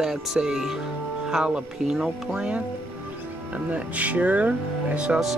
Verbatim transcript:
That's a jalapeno plant. I'm not sure. I saw some